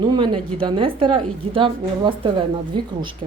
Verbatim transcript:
У мене діда Нестора і діда Властелена, дві кружки.